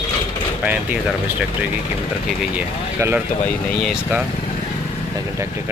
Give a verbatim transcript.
पैंतीस हज़ार रुपये इस ट्रैक्टर की कीमत रखी गई है। कलर तो भाई नहीं है इसका, लेकिन ट्रैक्टर